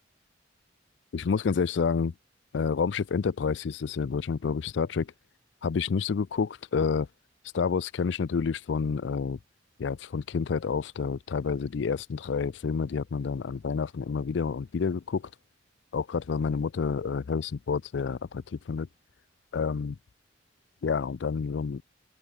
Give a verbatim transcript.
Ich muss ganz ehrlich sagen, äh, Raumschiff Enterprise hieß das ja in Deutschland, glaube ich. Star Trek habe ich nicht so geguckt. Äh, Star Wars kenne ich natürlich von, äh, ja, von Kindheit auf. Da teilweise die ersten drei Filme, die hat man dann an Weihnachten immer wieder und wieder geguckt. Auch gerade, weil meine Mutter äh, Harrison Ford sehr attraktiv findet. Ähm, ja, und dann so